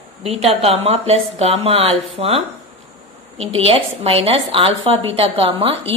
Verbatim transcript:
beta gamma plus gamma alpha into x minus alpha beta gamma